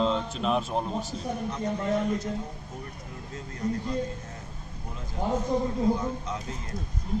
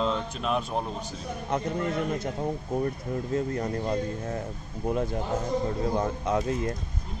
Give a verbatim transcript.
चिनार्स all over Srinagar. आखिर में ये जानना चाहता हूँ, कोविड थर्ड वेव भी आने वाली है, बोला जाता है थर्ड वेव आ गई है,